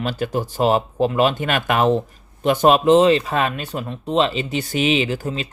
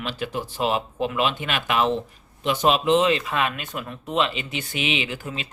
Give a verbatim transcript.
มันจะตรวจสอบความร้อนที่หน้าเตาตรวจสอบเลยผ่านในส่วนของตัว เอ็น ที ซี หรือ Thermistor